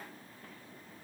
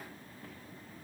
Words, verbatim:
(no speech)